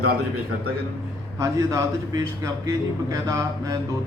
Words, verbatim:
ਅਦਾਲਤ 'ਚ ਪੇਸ਼ ਕਰਤਾ ਗਿਆ? ਹਾਂਜੀ, ਅਦਾਲਤ 'ਚ ਪੇਸ਼ ਕਰਕੇ ਜੀ ਬਕਾਇਦਾ ਮੈਂ ਦੋ